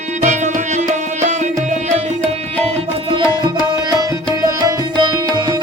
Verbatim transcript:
(no speech)